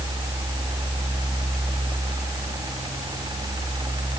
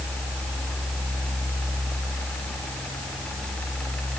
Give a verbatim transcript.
(no speech)